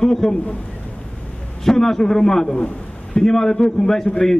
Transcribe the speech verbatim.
духом всю нашу громаду, піднімали духом весь український.